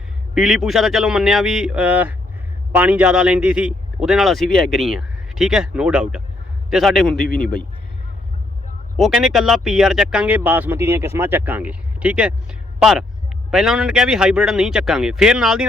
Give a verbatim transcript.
ਪੀਲੀ ਪੂਛਾ ਤਾਂ ਚਲੋ ਮੰਨਿਆ ਵੀ ਪਾਣੀ ਜ਼ਿਆਦਾ ਲੈਂਦੀ ਸੀ, ਉਹਦੇ ਨਾਲ ਅਸੀਂ ਵੀ ਐਗਰੀ ਹਾਂ, ਠੀਕ ਹੈ, ਨੋ ਡਾਊਟ, ਅਤੇ ਸਾਡੇ ਹੁੰਦੀ ਵੀ ਨਹੀਂ ਬਈ। ਉਹ ਕਹਿੰਦੇ ਇਕੱਲਾ ਪੀ ਆਰ ਚੱਕਾਂਗੇ, ਬਾਸਮਤੀ ਦੀਆਂ ਕਿਸਮਾਂ ਚੱਕਾਂਗੇ, ਠੀਕ ਹੈ। ਪਰ ਪਹਿਲਾਂ ਉਹਨਾਂ ਨੇ ਕਿਹਾ ਵੀ ਹਾਈਬ੍ਰਿਡ ਨਹੀਂ ਚੱਕਾਂਗੇ, ਫਿਰ ਨਾਲ ਦੀ